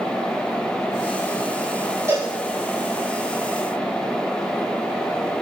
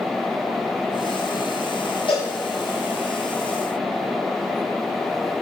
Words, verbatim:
(no speech)